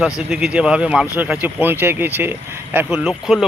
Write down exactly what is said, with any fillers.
সিদ্দিকী যেভাবে মানুষের কাছে পৌঁছে গেছে, এখন লক্ষ লক্ষ